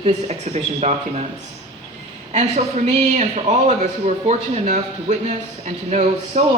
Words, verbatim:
this exhibition documents. And so for me and for all of us who were fortunate enough to witness and to know so